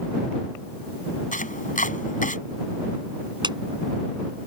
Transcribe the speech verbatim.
(no speech)